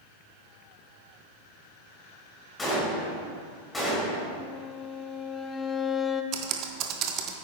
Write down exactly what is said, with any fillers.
(no speech)